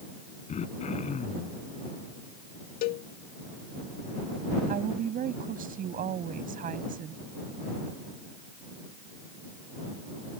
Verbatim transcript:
I will be very close to you always, Hyacinth.